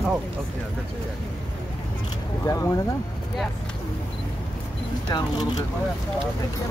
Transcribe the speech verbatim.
Oh, okay, yeah, that's okay. Is that one of them? Yes. Just down a little bit more.